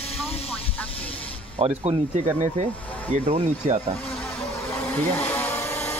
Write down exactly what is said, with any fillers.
और इसको नीचे करने से ये ड्रोन नीचे आता है, ठीक है।